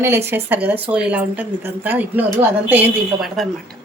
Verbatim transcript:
లేచి చేస్తారు కదా, సో ఇలా ఉంటుంది ఇదంతా ఇగ్నోరు, అదంతా ఏం దీంట్లో పడదు అనమాట.